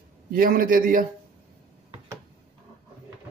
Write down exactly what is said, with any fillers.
ये हमने दे दिया।